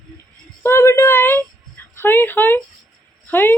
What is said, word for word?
Pabnoy, hi, hi, hi.